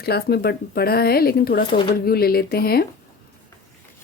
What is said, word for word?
Class में पढ़ा है, लेकिन थोड़ा सा ओवरव्यू ले लेते हैं।